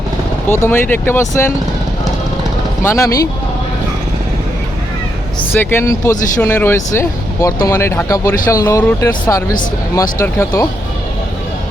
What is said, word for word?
প্রথমেই দেখতে পাচ্ছেন মানামি সেকেন্ড পজিশনে রয়েছে বর্তমানে ঢাকা বরিশাল নৌ রুটের সার্ভিস মাস্টার খ্যাত